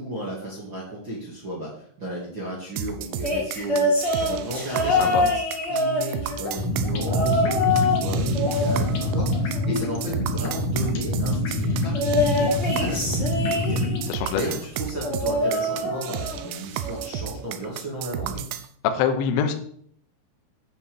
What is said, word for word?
Hein, la façon de raconter, que ce soit bah, dans la littérature ou les réseaux, et ça va en fait vraiment donner un style. Ça change la vie. Je trouve ça plutôt intéressant de voir l'histoire change d'ambiance selon la langue. Après, oui, même si